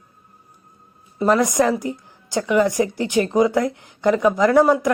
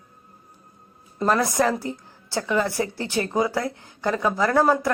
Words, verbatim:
మనశ్శాంతి, చక్కగా శక్తి చేకూరుతాయి. కనుక వర్ణమంత్ర